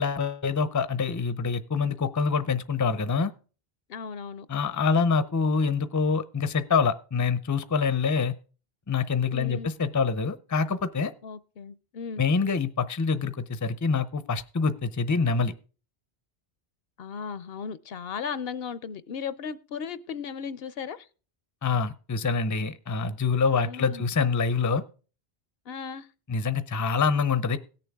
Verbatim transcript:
లేకపోతే ఏదో ఒక అంటే ఇప్పుడు ఎక్కువ మంది కుక్కల్ని కూడా పెంచుకుంటారు గదా! అవునవును. ఆ! అలా నాకు ఎందుకో ఇంక సెట్ అవ్వల. నేను చూసుకోలేనులే, నాకెందుకులే అని హ్మ్. జెప్పేసి సెట్ అవ్వలేదు. కాకపోతే ఓకే. హ్మ్. మెయిన్‌గా ఈ పక్షుల దగ్గరికొచ్చేసరికి నాకు ఫస్ట్ గుర్తొచ్చేది నెమలి. ఆ! అవును. చాలా అందంగా ఉంటుంది. మీరెప్పుడైనా పురివిప్పిన నెమలిని చూసారా? ఆ! చూసానండి. ఆ! జూలో వాటిలో ఆ! చూసాను లైవ్‌లో. ఆ! నిజంగా చాలా అందంగుంటది.